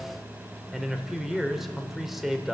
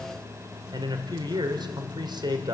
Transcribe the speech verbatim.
And in a few years, Humphrey saved